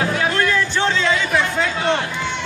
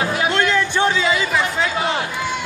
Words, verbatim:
Muy bien, Jordi, ahí perfecto.